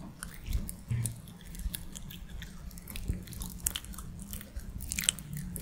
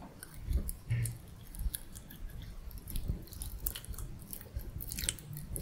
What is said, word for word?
(no speech)